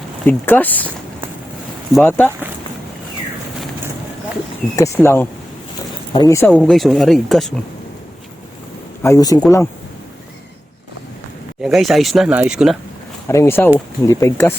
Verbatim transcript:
Bigkas. Bata. Bigkas lang. Aring isa oh guys, oh, ari bigkas oh. Ayusin ko lang. Yan guys, ayos na, naayos ko na. Aring isa oh, hindi pa bigkas.